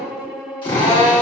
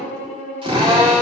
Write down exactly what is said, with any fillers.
(no speech)